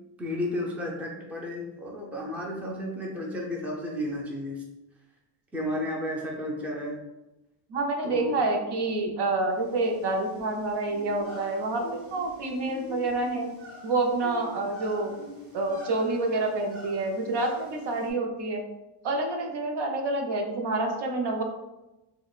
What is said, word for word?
पीढ़ी पे उसका इफेक्ट पड़े। और अब हमारे हिसाब से अपने कल्चर के हिसाब से जीना चाहिए कि हमारे यहाँ पे ऐसा कल्चर है। हाँ, मैंने तो देखा है कि अ, जैसे राजस्थान वाला एरिया होता है, वहां पे तो फीमेल्स वगैरह हैं, वो अपना अ, जो अ, चोली वगैरह पहनती है। गुजरात में भी साड़ी होती है। तो अलग अलग जगह का अलग अलग है। जैसे महाराष्ट्र में नव